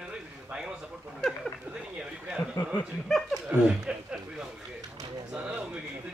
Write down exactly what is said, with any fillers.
பயங்கரமா சப்போர்ட் பண்ணுவீங்க அப்படின்றது நீங்க வெளிப்படையா அறிவிச்சு வச்சிருக்கீங்க. புரியுதா உங்களுக்கு? அதனால உங்களுக்கு இது